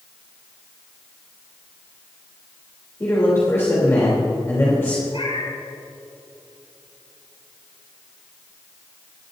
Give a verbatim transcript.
Peter looked first at the man, and then at the